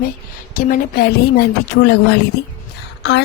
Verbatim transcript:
में कि मैंने पहले ही मेहंदी क्यों लगवा ली थी। आज